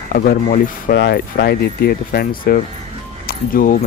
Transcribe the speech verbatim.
अगर मौली fry fry देती है तो फ्रेंड्स जो